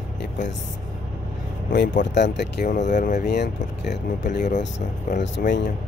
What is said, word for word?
Y pues muy importante que uno duerme bien porque es muy peligroso con el sueño.